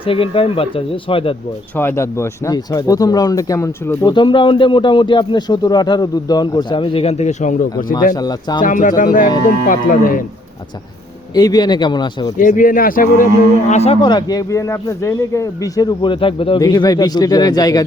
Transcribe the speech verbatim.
Second time বাচ্চা, যে ছয় দাঁত বয়স। ছয় দাঁত বয়স না? প্রথম রাউন্ডে কেমন ছিল? প্রথম রাউন্ডে মোটামুটি আপনার সতেরো আঠারো দুধ দহন করছে, আমি যেখান থেকে সংগ্রহ করছি। মাশাআল্লাহ, চামড়া টামড়া একদম পাতলা দেখেন। আচ্ছা, এই বিয়ানে কেমন আশা করছেন? এই বিয়ানে আশা করি আপনি আশা করা কি এই বিয়ানে আপনি যেই নাকি বিশ এর উপরে থাকবে। তবে দেখি ভাই বিশ লিটারের জায়গা